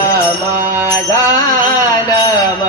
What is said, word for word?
माझा